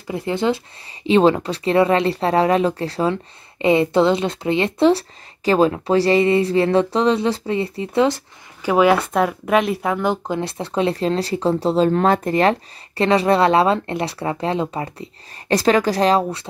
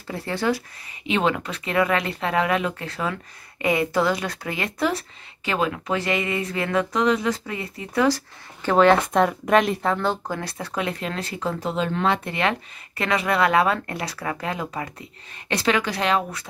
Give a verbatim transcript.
preciosos. Y bueno, pues quiero realizar ahora lo que son eh, todos los proyectos, que bueno, pues ya iréis viendo todos los proyectitos que voy a estar realizando con estas colecciones y con todo el material que nos regalaban en la Scrapea Lo Party. Espero que os haya gustado.